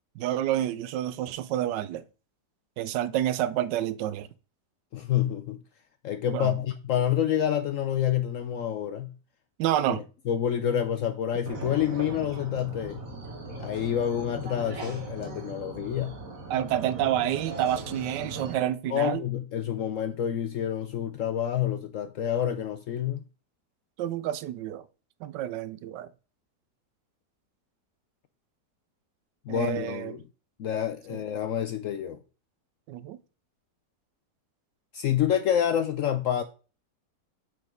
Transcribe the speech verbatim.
Yo lo digo, yo soy de Fosfo de Valde, que salta en esa parte de la historia. Es que para Bueno, nosotros llegar a la tecnología que tenemos ahora, no, no. fútbol y historia pasa por ahí. Si tú eliminas los Z T, ahí va a haber un atraso en la tecnología. Alcatel estaba ahí, estaba Cienzo, que era el No, final. porque en su momento ellos hicieron su trabajo, los Z T ahora que no sirven. Esto nunca sirvió. Siempre lento igual. Bueno, Eh, de- eh, sí. déjame decirte yo. Ujú. Si tú te quedaras atrapado